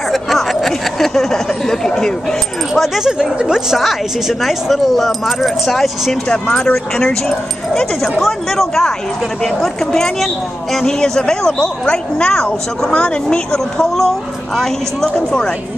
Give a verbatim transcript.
Look at you. Well, this is a good size. He's a nice little uh, moderate size. He seems to have moderate energy. This is a good little guy. He's going to be a good companion, and he is available right now. So come on and meet little Polo. Uh, he's looking for a